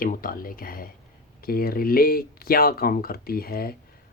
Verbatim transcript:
के मुतालिक है कि रिले क्या काम करती है